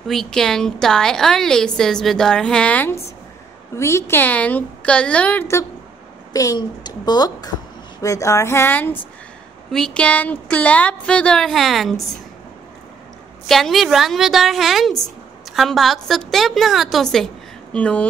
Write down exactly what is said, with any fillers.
We can tie our laces with our hands. We can color the paint book with our hands. We can clap with our hands. Can we run with our hands? हम भाग सकते हैं अपने हाथों से? No.